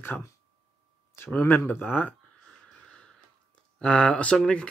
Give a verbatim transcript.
come. So remember that. Uh, so I'm going to